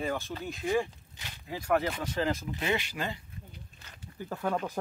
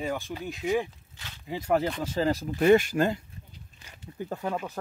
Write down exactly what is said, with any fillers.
É, o açude encher, a gente fazia a transferência do peixe, né? A gente tem que estar fazendo a